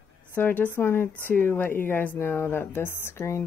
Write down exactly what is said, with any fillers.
So I just wanted to let you guys know that this screen